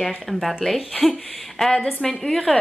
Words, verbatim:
keer in bed lig. Uh, dus mijn uren